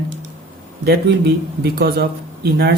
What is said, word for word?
that will be because of inertia